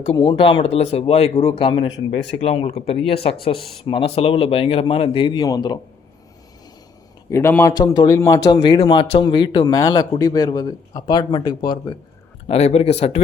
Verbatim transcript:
மூன்றாம் இடத்துல செவ்வாய் குரு காம்பினேஷன். பேசிக்கலாக உங்களுக்கு பெரிய சக்ஸஸ், மனசளவில் பயங்கரமான தைரியம் வந்துடும். இடமாற்றம், தொழில் மாற்றம், வீடு மாற்றம், வீட்டு மேலே குடிபெயர்வது, அப்பார்ட்மெண்ட்டுக்கு போகிறது, நிறைய பேருக்கு சர்டிஃபிகேட்